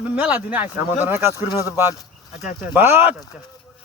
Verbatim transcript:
মেলা দিনে আইছি এমন ধরনের কাজ করি না তো বাঘ আচ্ছা আচ্ছা বাঘ